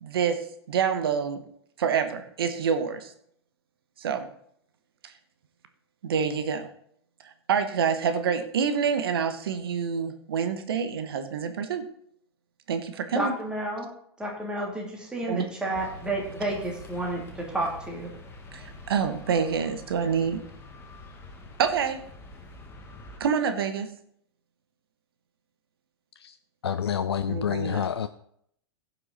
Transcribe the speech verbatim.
this download forever. It's yours. So there you go. All right, you guys, have a great evening, and I'll see you Wednesday in Husbands in Pursuit. Thank you for coming. Doctor Mel, Doctor Mel, did you see in the chat Vegas wanted to talk to you? Oh, Vegas. Do I need? Okay. Come on up, Vegas. Doctor Mel, why you bring her up?